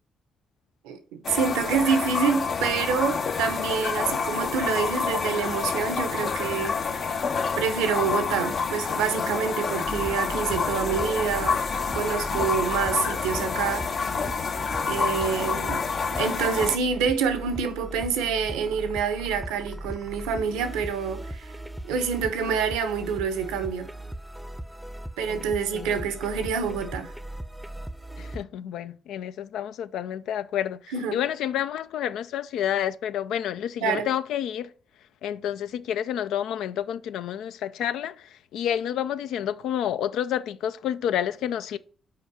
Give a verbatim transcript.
Siento que es difícil, pero también, así como tú lo dices, desde la emoción, yo creo que prefiero Bogotá, pues básicamente porque aquí hice toda mi vida, conozco más sitios acá. eh, entonces sí, de hecho algún tiempo pensé en irme a vivir a Cali con mi familia, pero hoy siento que me daría muy duro ese cambio. Pero entonces sí creo que escogería Bogotá. Bueno, en eso estamos totalmente de acuerdo. Y bueno, siempre vamos a escoger nuestras ciudades, pero bueno, Lucy, yo me Claro. tengo que ir. Entonces, si quieres, en otro momento continuamos nuestra charla y ahí nos vamos diciendo como otros daticos culturales que nos sirven